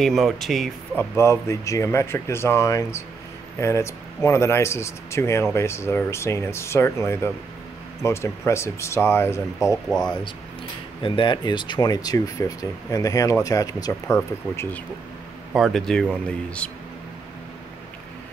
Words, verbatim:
motif above the geometric designs, and it's one of the nicest two-handle basses I've ever seen, and certainly the most impressive size and bulk-wise. And that is twenty-two fifty, and the handle attachments are perfect, which is hard to do on these.